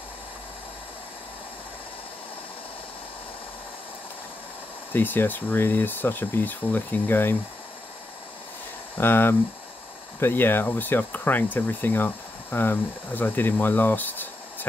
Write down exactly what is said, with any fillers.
D C S really is such a beautiful looking game. Um, but yeah, obviously I've cranked everything up um, as I did in my last